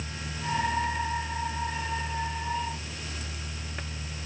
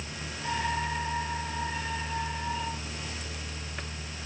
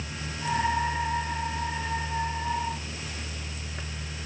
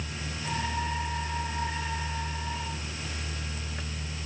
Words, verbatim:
(no speech)